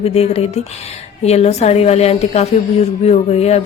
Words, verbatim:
भी देख रही थी। येलो साड़ी वाली आंटी काफी बुजुर्ग भी हो गई है।